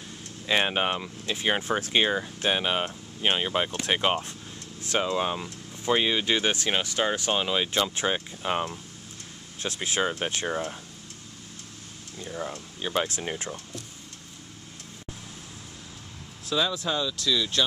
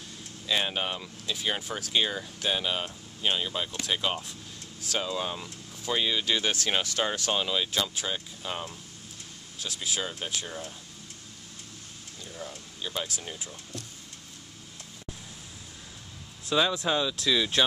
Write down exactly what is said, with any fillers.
and um, if you're in first gear, then uh, you know, your bike will take off. So um, before you do this, you know, starter solenoid jump trick, um, just be sure that your uh, your um, your bike's in neutral. So that was how to jump